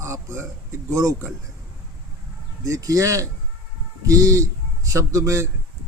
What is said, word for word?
आप एक गौरव कर लें। देखिए कि शब्द में